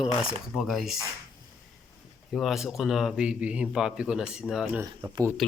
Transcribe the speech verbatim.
Yung aso ko po guys. Yung aso ko na baby, yung puppy ko na sina, ano, naputol